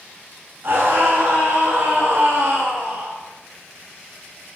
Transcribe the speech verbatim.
(no speech)